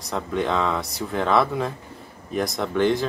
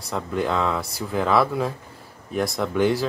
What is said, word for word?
essa a Silverado, né? E essa Blazer.